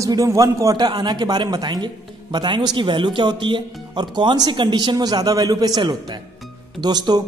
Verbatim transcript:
इस वीडियो में one quarter आना के बारे में बताएंगे बताएंगे उसकी वैल्यू क्या होती है और कौन सी कंडीशन में ज्यादा वैल्यू पे सेल होता है। दोस्तों